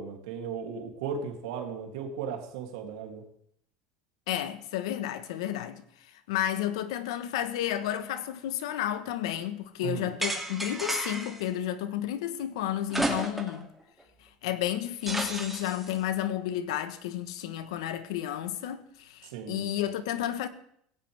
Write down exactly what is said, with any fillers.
mantém o, o corpo em forma, mantém o coração saudável. É, isso é verdade, isso é verdade. Mas eu tô tentando fazer, agora eu faço funcional também, porque eu já tô Uhum. com trinta e cinco, Pedro, já tô com trinta e cinco anos, então é bem difícil, a gente já não tem mais a mobilidade que a gente tinha quando era criança. E Sim. eu tô tentando fazer